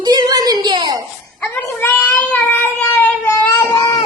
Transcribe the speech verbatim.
Gel bana gel.